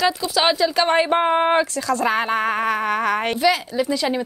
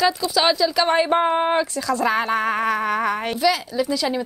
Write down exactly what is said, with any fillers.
קצת קופסאות של קוואי בוקס, היא חזרה עליי. ולפני שאני